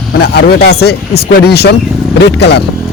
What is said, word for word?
মানে আৰু এটা আছে স্কোয়ার এডিশন রেড কালার